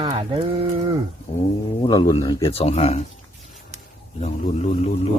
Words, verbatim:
เด้อโอ้เรารุ่นหนึ่งเจ็ดสองห้าลองรุ่นรุ่นรุ่นรุ่น